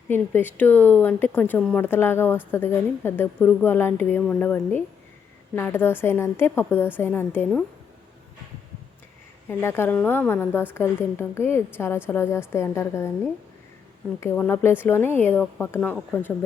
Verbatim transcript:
దీని పెస్ట్ అంటే కొంచెం ముడతలాగా వస్తుంది కానీ పెద్ద పురుగు అలాంటివి ఏమి ఉండవండి. నాటు దోస అయినా అంతే, పప్పు దోస అయినా అంతేను. ఎండాకాలంలో మనం దోసకాయలు తినడానికి చాలా చలవ చేస్తాయి అంటారు కదండి. మనకి ఉన్న ప్లేస్లోనే ఏదో ఒక పక్కన కొంచెం